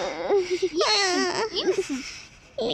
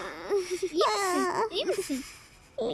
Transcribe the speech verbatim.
İyi misin? İyi misin?